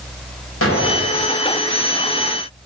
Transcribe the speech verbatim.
(no speech)